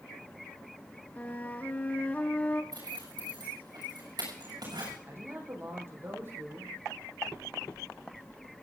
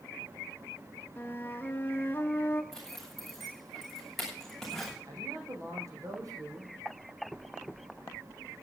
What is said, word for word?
I do not belong to those who